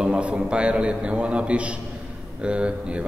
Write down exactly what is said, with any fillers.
Fogunk pályára lépni holnap is. Nyilván